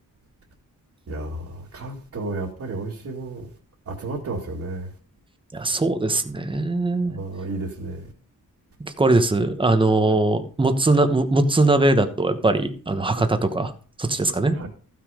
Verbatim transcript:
いやー、関東やっぱり美味しいもん集まってますよね。いや、そうですね。ああ、いいですね。結構あれです。あの、もつな、ももつ鍋だと、やっぱり、あの、博多とか、そっちですかね。はい。